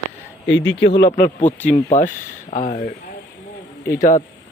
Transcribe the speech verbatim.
এইদিকে হলো আপনার পশ্চিম পাশ, আর এটা